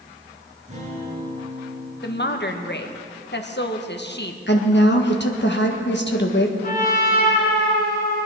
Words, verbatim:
The modern rake has sold his sheep. And now he took the high priesthood away